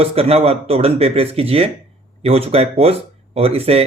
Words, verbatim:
Post करना हुआ तो बटन पे प्रेस कीजिए। ये हो चुका है पोस्ट और इसे